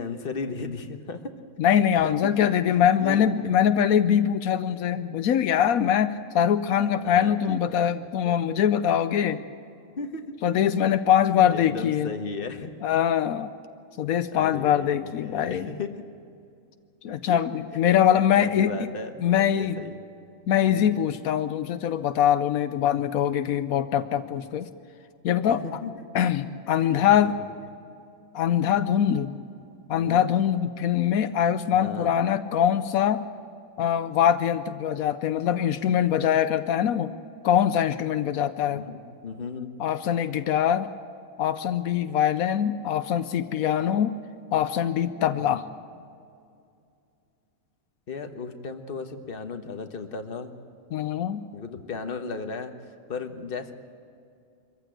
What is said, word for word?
Answer ही दे दिया। नहीं नहीं, आंसर क्या दे दिया मैम, मैंने मैंने पहले बी पूछा तुमसे। मुझे यार, मैं शाहरुख खान का फैन हूँ, तुम बता तुम मुझे बताओगे। स्वदेश मैंने पांच बार देखी एकदम है। सही है। हाँ, स्वदेश पांच बार देखी है भाई। अरे अच्छा, मेरा वाला मैं इ, अच्छी इ, बात है। मैं बिल्कुल इ, सही। मैं इजी पूछता हूँ तुमसे, चलो बता लो, नहीं तो बाद में कहोगे कि बहुत टफ टफ पूछते हो। ये बताओ, अंधा अंधाधुंध अंधाधुंध फिल्म में आयुष्मान हाँ खुराना कौन सा अ, वाद्य यंत्र बजाते हैं, मतलब इंस्ट्रूमेंट बजाया करता है ना वो, कौन सा इंस्ट्रूमेंट बजाता है? हम्म, option A guitar, option B violin, option C piano, option D tabla. यार उस टाइम तो वैसे पियानो ज्यादा चलता था। हम्म। मेरे को तो पियानो लग रहा है, पर जैसे